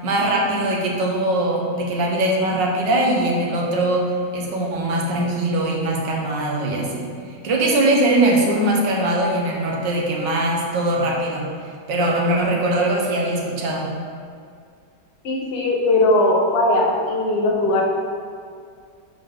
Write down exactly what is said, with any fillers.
más rápido, de que todo, de que la vida es más rápida y en el otro es como más tranquilo y más calmado y así. Creo que suele ser en el sur más calmado y en el norte de que más todo rápido, pero no, no recuerdo, algo así había escuchado. Sí, sí, pero vaya, y los lugares